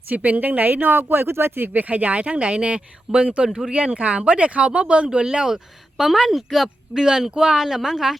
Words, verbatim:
สิเป็นจังได๋นอกล้วยคุณว่าสิไปขยายทางใดแน่เบิ่งต้นทุเรียนค่ะบ่ได้เข้ามาเบิ่งโดนแล้วประมาณเกือบเดือนกว่าแล้วมั้งคะ